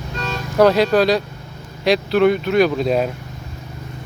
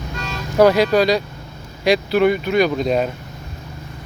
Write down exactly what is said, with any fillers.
Ama hep öyle hep duruyor, duruyor burada yani.